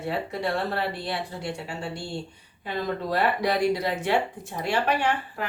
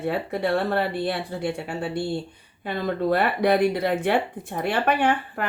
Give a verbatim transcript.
derajat ke dalam radian, sudah diajarkan tadi. Yang nomor dua, dari derajat dicari apanya?